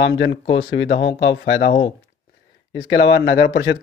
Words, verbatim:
आमजन को सुविधाओं का फ़ायदा हो। इसके अलावा नगर परिषद